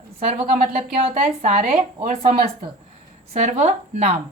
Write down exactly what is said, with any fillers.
सर्व का मतलब क्या होता है? सारे और समस्त, सर्वनाम।